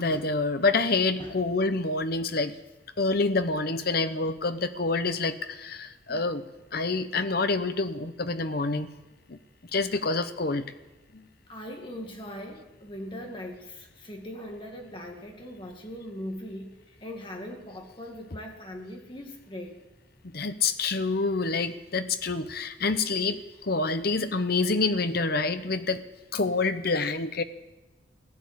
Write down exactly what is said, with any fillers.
weather. But I hate cold mornings, like early in the mornings when I woke up. The cold is like, uh, I I'm not able to wake up in the morning just because of cold. I enjoy winter nights, sitting under a blanket and watching a movie and having popcorn with my family feels great. That's true. Like that's true. And sleep quality is amazing in winter, right? With the cold blanket.